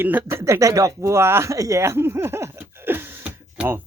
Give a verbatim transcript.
ได้ดอกบัวแย้ม